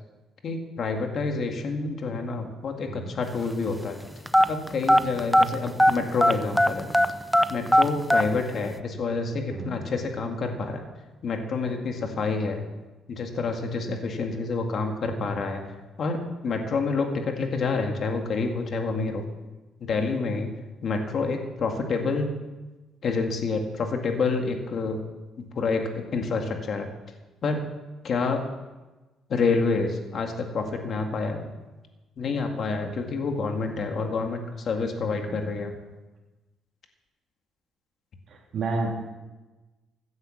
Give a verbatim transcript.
कि प्राइवेटाइजेशन जो है ना बहुत एक अच्छा टूल भी होता है। अब कई जगह जैसे अब मेट्रो का एग्जांपल है। मेट्रो प्राइवेट है, इस वजह से इतना अच्छे से काम कर पा रहा है। मेट्रो में जितनी सफाई है, जिस तरह से जिस एफिशिएंसी से वो काम कर पा रहा है, और मेट्रो में लोग टिकट लेके जा रहे हैं, चाहे वो गरीब हो चाहे वो अमीर हो। दिल्ली में मेट्रो एक प्रॉफिटेबल एजेंसी है, प्रॉफिटेबल एक अ, पूरा एक इंफ्रास्ट्रक्चर है। पर क्या रेलवेज आज तक प्रॉफिट में आ पाया है? नहीं आ पाया है, क्योंकि वो गवर्नमेंट है और गवर्नमेंट सर्विस प्रोवाइड कर रही है। मैं